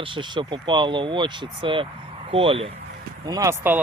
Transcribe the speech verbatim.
Перше, що попало в очі, це колія. У нас стала